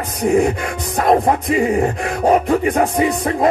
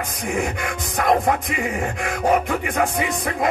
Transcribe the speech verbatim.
Salva-te. Outro diz assim, Senhor,